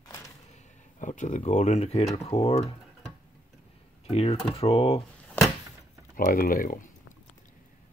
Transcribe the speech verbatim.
Out to the gold indicator cord, heater control, apply the label.